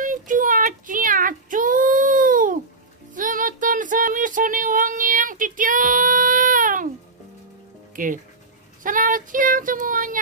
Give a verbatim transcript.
Cuaci acu. Semeton sami soni wangi yang titiang. Oke. Selamat siang semuanya.